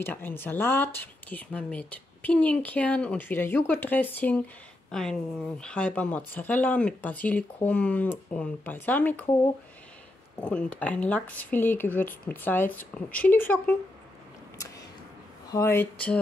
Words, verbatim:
Wieder ein Salat, diesmal mit Pinienkern und wieder Joghurtdressing. Ein halber Mozzarella mit Basilikum und Balsamico. Und ein Lachsfilet gewürzt mit Salz und Chiliflocken. Heute